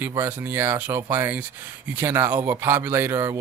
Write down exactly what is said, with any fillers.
Versus in the air show planes. You cannot overpopulate or